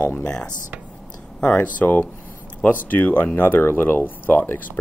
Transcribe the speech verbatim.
mass. Alright, so let's do another little thought experiment.